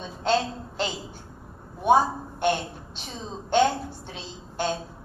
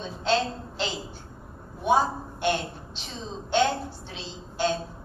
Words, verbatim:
and eight. One and two and three and